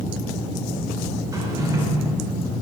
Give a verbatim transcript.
(no speech)